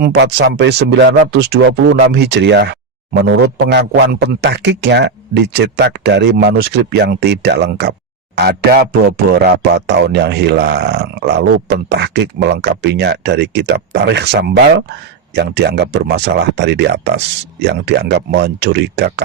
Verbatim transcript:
empat sampai sembilan ratus dua puluh enam Hijriah. Menurut pengakuan pentahkiknya, dicetak dari manuskrip yang tidak lengkap. Ada beberapa tahun yang hilang, lalu pentahkik melengkapinya dari kitab Tarikh Sambal yang dianggap bermasalah tadi di atas, yang dianggap mencurigakan.